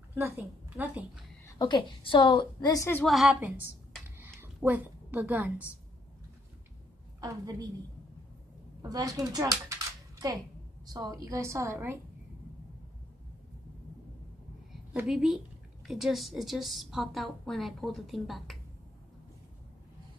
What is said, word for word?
Nothing. Nothing. Okay, so this is what happens with the guns of the B B. Of the ice cream truck. Okay, so you guys saw that, right? The B B, it just it just popped out when I pulled the thing back.